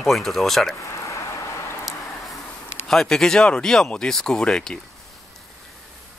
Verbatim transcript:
ポイントでおしゃれ。はい、ペケジャーロリアもディスクブレーキ。